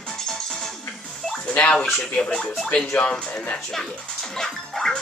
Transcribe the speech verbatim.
So now we should be able to do a spin jump, and that should be it.